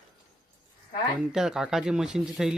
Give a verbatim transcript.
कोणत्या काकाची मशीनची थैली?